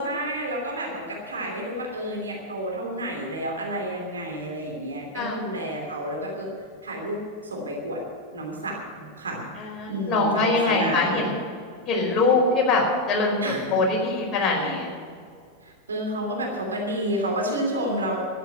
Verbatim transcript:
ใช่แล้วก็แบบเหมือนกับถ่ายให้ดูว่าเออเนี่ยโตเท่าไหนแล้วอะไรยังไงอะไรอย่างเงี้ยก็ดูค่ะแลเขาแล้วก็เออถ่ายรูปส่งไปอวดน้องสาวค่ะอาอืมน้องว่ายังไงใช่ คะเห็นเห็นลูกที่แบบเจริญเติบโตได้ดีขนาดนี้เออเขาก็แบบเขาก็ดีเขาก็ชื่นชมเรา